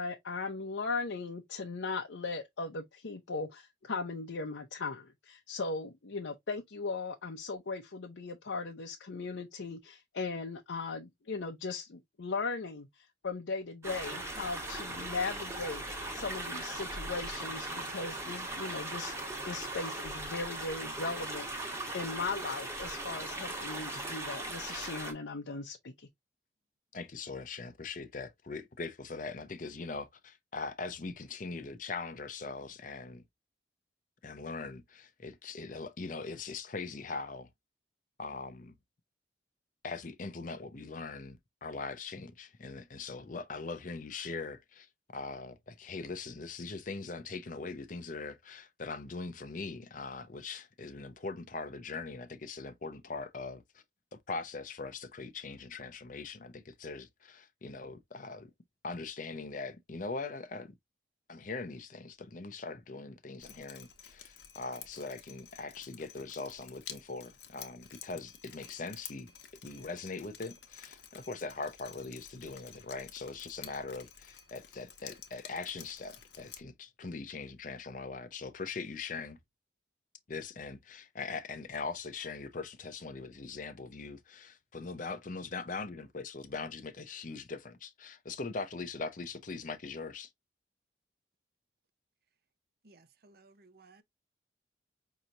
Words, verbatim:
I, I'm learning to not let other people commandeer my time. So, you know, thank you all. I'm so grateful to be a part of this community and, uh, you know, just learning from day to day how to navigate some of these situations, because this, you know, this, this space is very, very relevant in my life as far as helping me to do that. This is Sharon, and I'm done speaking. Thank you so much, Sharon. Appreciate that. Great, grateful for that. And I think as you know, uh, as we continue to challenge ourselves and and learn, it it you know it's it's crazy how um as we implement what we learn, our lives change. And and so lo- I love hearing you share. Uh, like, hey, listen, this these are things that I'm taking away, the things that are that I'm doing for me, uh, which is an important part of the journey. And I think it's an important part of the process for us to create change and transformation. I think it's there's, you know, uh, understanding that, you know what, I, I, I'm hearing these things, but let me start doing the things I'm hearing uh, so that I can actually get the results I'm looking for, um, because it makes sense. We we resonate with it. And of course, that hard part really is the doing of it, right? So it's just a matter of that that that, that action step that can completely change and transform our lives. So appreciate you sharing this and and and also sharing your personal testimony with the example of you putting those, putting those boundaries in place. Those boundaries make a huge difference. Let's go to Doctor Lisa. Doctor Lisa, please, mic is yours. Yes, hello everyone.